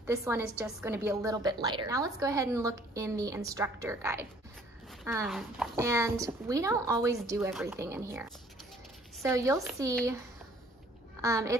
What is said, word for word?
This one is just going to be a little bit lighter. Now let's go ahead and look in the instructor guide. Um, and we don't always do everything in here. So you'll see um, it's